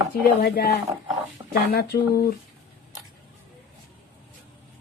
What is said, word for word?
চিড়ে ভাজা, চানাচুর,